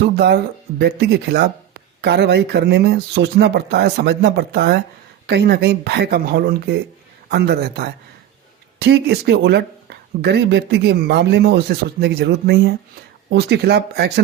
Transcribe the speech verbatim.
कसूरदार व्यक्ति के खिलाफ कार्रवाई करने में सोचना पड़ता है, समझना पड़ता है, कहीं ना कहीं भय का माहौल उनके अंदर रहता है। ठीक इसके उलट गरीब व्यक्ति के मामले में उसे सोचने की ज़रूरत नहीं है, उसके खिलाफ एक्शन